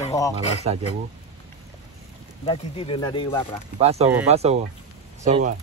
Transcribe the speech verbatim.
Malas saja bu. Dah cuci dan ada ibarat. Baso, baso, so.